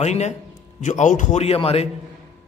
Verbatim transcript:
आइन है जो आउट हो रही है हमारे